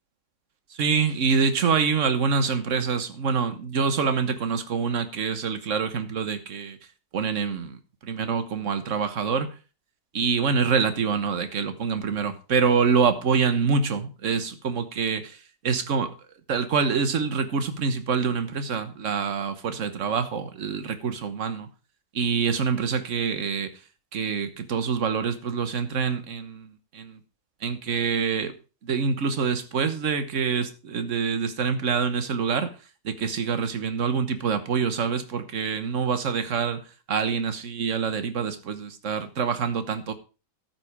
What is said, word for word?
Sí, y de hecho hay algunas empresas, bueno, yo solamente conozco una que es el claro ejemplo de que ponen en primero como al trabajador y bueno, es relativo, ¿no? De que lo pongan primero, pero lo apoyan mucho, es como que es como tal cual, es el recurso principal de una empresa, la fuerza de trabajo, el recurso humano, y es una empresa que, eh, que, que todos sus valores pues los centra en, en, en, en que de- incluso después de que es- de, de estar empleado en ese lugar, de que siga recibiendo algún tipo de apoyo, ¿sabes? Porque no vas a dejar a alguien así a la deriva después de estar trabajando tanto.